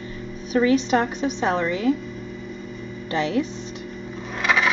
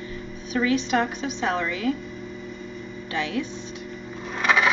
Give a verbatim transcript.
three stalks of celery, diced,